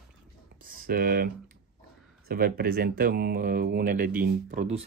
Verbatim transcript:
să, să vă prezentăm unele din produsele